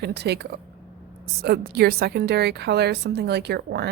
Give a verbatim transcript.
and take your secondary color, something like your orange.